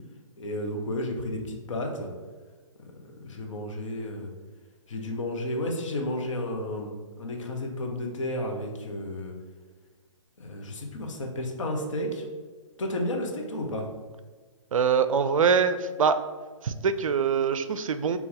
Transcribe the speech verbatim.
Et euh, donc ouais, j'ai pris des petites pâtes. Euh, je mangeais, euh, j'ai dû manger, ouais si j'ai mangé un, un écrasé de pommes de terre avec, euh, euh, je sais plus comment ça s'appelle, c'est pas un steak. Toi t'aimes bien le steak toi ou pas? Euh, en vrai, bah, steak, euh, je trouve c'est bon.